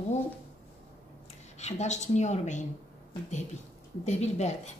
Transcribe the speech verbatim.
أحد عشر ثمانية وأربعين الذهبي الذهبي البارد.